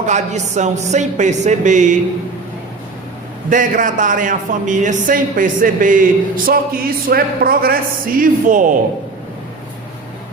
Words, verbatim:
Drogadição sem perceber, degradarem a família sem perceber, só que isso é progressivo.